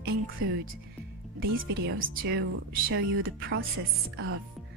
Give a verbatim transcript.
include these videos to show you the process of